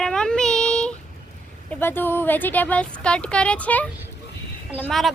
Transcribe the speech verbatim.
mummy એ બધું vegetables cut કરે છે અને મારા